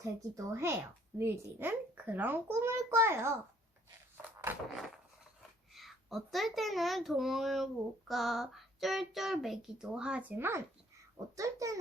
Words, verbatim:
되기도 해요. 윌리는 그런 꿈을 꿔요. 어떨 때는 동물보가 쫄쫄매기도 하지만 어떨 때는